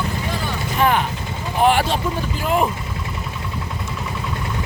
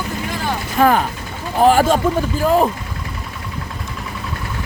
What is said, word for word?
Ha. Oh, aduh apa tu biro?